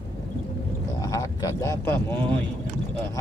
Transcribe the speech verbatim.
Barraca da pamonha.